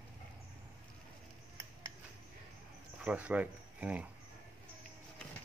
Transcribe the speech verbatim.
flashlight ini.